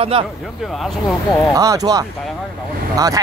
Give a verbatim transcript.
간다. 염도는 알 수가 없고. 아, 좋아. 다양하게 나오니까. 아,